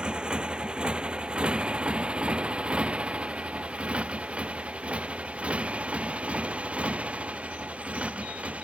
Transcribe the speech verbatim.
(no speech)